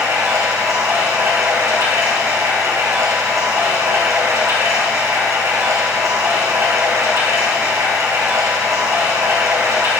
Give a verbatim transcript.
(no speech)